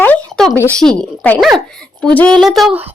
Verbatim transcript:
তো বেশি, তাই না? পুজো এলে তো